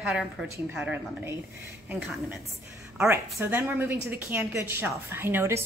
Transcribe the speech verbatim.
powder and protein powder and lemonade and condiments. All right, so then we're moving to the canned goods shelf. I noticed